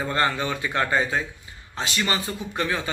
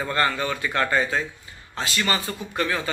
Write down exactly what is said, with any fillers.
बघा अंगावरती काटा येतोय. अशी माणसं खूप कमी होतात